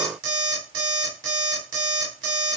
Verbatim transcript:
(no speech)